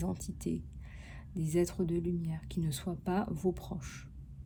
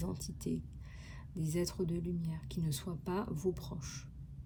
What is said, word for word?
entités, des êtres de lumière qui ne soient pas vos proches.